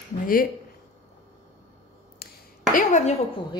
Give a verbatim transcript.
Vous voyez? Et on va venir recouvrir